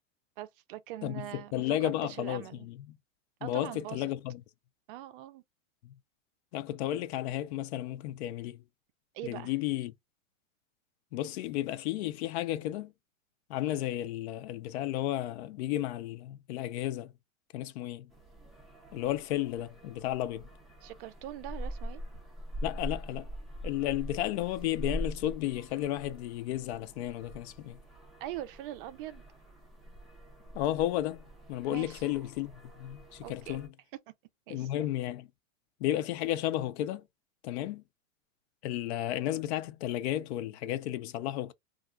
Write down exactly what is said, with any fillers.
بس لكن طب في ما التلاجة بقى فقدتش خلاص الأمل. يعني، آه بوظتِ طبعًا التلاجة باظت. خالص. آه، آه. لأ كنت هاقول لِك على hack مثلًا ممكن تعمليه، إيه بقى؟ بتجيبي بُصّي بيبقى في في حاجة كده عاملة زي ال البتاع اللي هو بييجي مع ال الأجهزة، كان اسمه إيه؟ اللي هو الفِل ده، البتاع الأبيض. شكرتون ده والّا اسمه إيه؟ لأ، لأ، لأ، ال البتاع اللي هو بي بيعمل صوت بيخلّي الواحد يجِز على أسنانه ده كان اسمه إيه؟ أيوه الفيل الأبيض. آه هو ده، ما أنا باقول لِك ماشي. فِل قُلتِ لي أوكي. شيكرتون. ماشي. المهم يعني، بيبقى في حاجة شبهه كده تمام، ال الناس بتاعة التلاجات والحاجات اللي بيصلّحوا